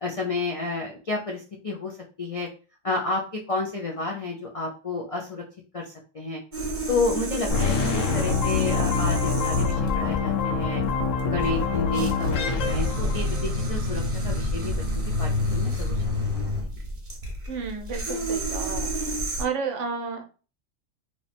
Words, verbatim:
अ, समय अ, क्या परिस्थिति हो सकती है? अ, आपके कौन-से व्यवहार हैं जो आपको असुरक्षित कर सकते हैं? तो मुझे लगता है कि जिस तरह से अ, आज सारे विषय पढ़ाए जाते हैं, गणित, हिंदी, कंप्यूटर साइंस, तो डि डिजिटल सुरक्षा का विषय भी बच्चों के पाठ्यक्रम में ज़रूर शामिल होना चाहिए। हुँ, बिल्कुल सही कहा और अ